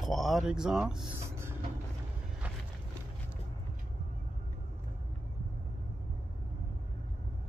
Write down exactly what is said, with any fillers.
quad exhaust.